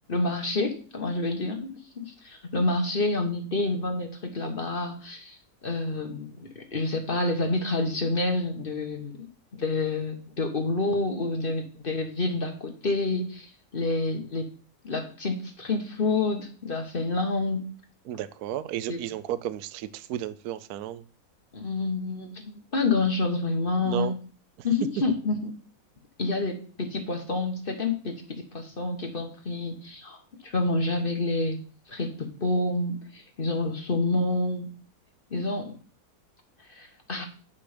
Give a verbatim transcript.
Le marché, comment je vais dire? Le marché, en été, ils vendent des trucs là-bas. Euh, je sais pas, les habits traditionnels de, de, de Oulu ou de- des villes d'à côté, les, les, la petite street food de la Finlande. D'accord. Et ils ont, ils ont quoi comme street food un peu en Finlande? Hmm, pas grand-chose vraiment. Non? Il y a des petits poissons, certains petits petits poissons qui sont frits. Tu peux manger avec les frites de paume. Ils ont le saumon. Ils ont